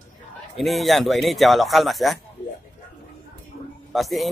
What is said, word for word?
Ini yang dua ini Jawa lokal Mas ya. Pasti ini